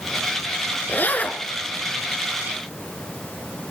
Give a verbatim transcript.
(no speech)